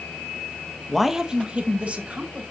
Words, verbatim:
Why have you hidden this accomplishment?